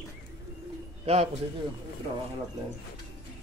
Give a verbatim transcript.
Ya, positivo. Trabaja la planta.